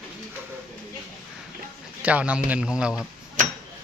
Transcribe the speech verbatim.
เจ้านำเงินของเราครับ